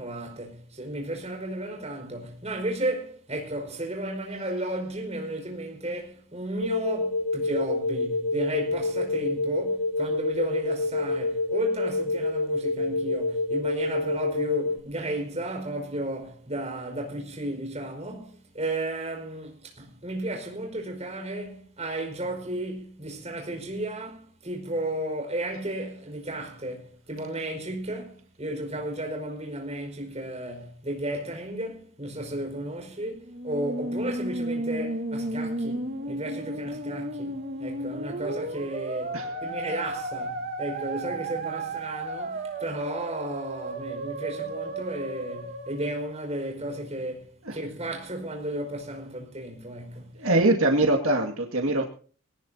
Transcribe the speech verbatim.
Se mi piacerebbe davvero tanto. No, invece, ecco, se devo rimanere all'oggi mi è venuto in mente un mio, più che hobby, direi passatempo, quando mi devo rilassare, oltre a sentire la musica anch'io, in maniera però più grezza, proprio da, da P C, diciamo. Ehm, mi piace molto giocare ai giochi di strategia, tipo, e anche di carte, tipo Magic. Io giocavo già da bambina a Magic uh, The Gathering, non so se lo conosci, o, oppure semplicemente a scacchi, mi piace giocare a scacchi, ecco, è una cosa che, che mi rilassa, ecco, so che sembra strano, però mi, mi piace molto e, ed è una delle cose che, che faccio quando devo passare un po' di tempo, ecco. Eh, io ti ammiro tanto, ti ammiro